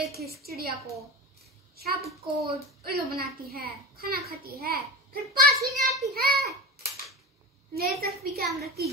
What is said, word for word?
इस चिड़िया को शाम को उल्लू बनाती है, खाना खाती है, फिर पास ही नहीं आती है। मेरी तरफ भी कैमरा की